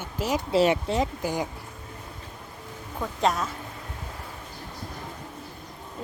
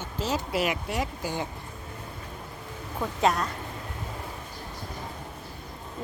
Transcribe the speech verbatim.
แดดแดดแดดแดดโคตรจ๋า